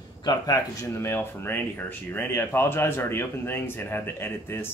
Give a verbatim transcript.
Got a package in the mail from Randy Hershey. Randy, I apologize. I already opened things and had to edit this